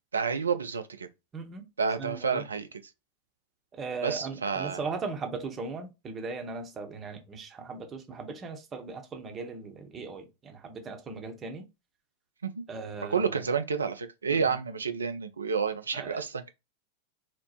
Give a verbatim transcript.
ايوه بالظبط كده. م- م. ده ده فاهم فعلا قصدي؟ حقيقي كده. آه، بس انا ف أنا صراحه ما حبيتهوش عموما في البدايه، ان انا استخدم يعني مش ما حبيتهوش ما حبيتش ان انا استخدم ادخل مجال الاي اي، يعني حبيت ان ادخل مجال تاني. ما كله كان آه، زمان كده على فكره، م- ايه يا م. عم ماشين ليرنينج واي اي، ما فيش حاجه آه، اصلا.